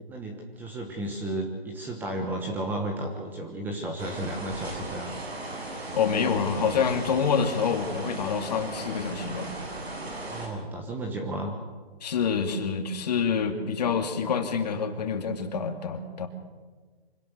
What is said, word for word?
那你就是平时一次打羽毛球的话会打多久？一个小时还是两个小时这样？哦，没有啊，好像周末的时候我会打到三四个小时吧。哦，打这么久吗？是是，就是比较习惯性的和朋友这样子打打打。